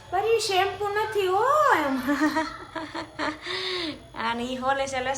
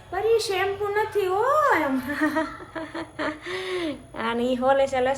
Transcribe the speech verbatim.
પર એ શેમ્પુ નથી હો એમ. અને એ હોલે ચાલે